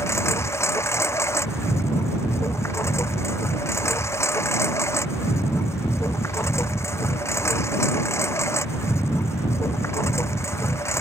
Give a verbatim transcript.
(no speech)